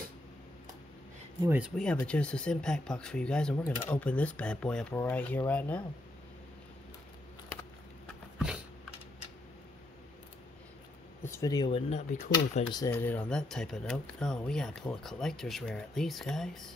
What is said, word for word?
Anyways, we have a Genesis Impact box for you guys, and we're going to open this bad boy up right here, right now. This video would not be cool if I just ended on that type of note. No, we gotta pull a collector's rare at least, guys.